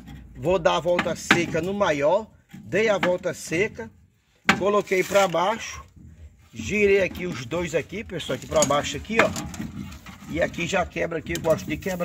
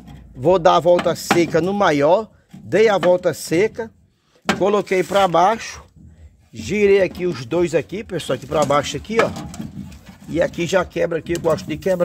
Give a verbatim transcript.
Vou dar a volta seca no maior. Dei a volta seca. Coloquei para baixo. Girei aqui os dois aqui, pessoal, aqui para baixo aqui, ó. E aqui já quebra aqui, eu gosto de quebrar.